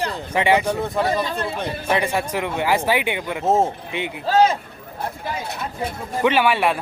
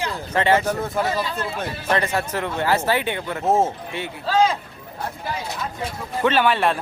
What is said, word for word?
साडेआठशे साडेसातशे रुपये साडेसातशे रुपये आज टाईट आहे का परत? हो ठीक आहे. कुठला माल दादा?